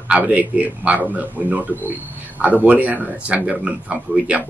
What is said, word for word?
അവരെയൊക്കെ മറന്ന് മുന്നോട്ട് പോയി. അതുപോലെയാണ് ശങ്കറിനും സംഭവിക്കാൻ